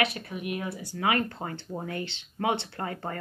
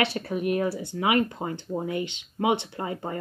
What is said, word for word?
theoretical yield is nine point one eight multiplied by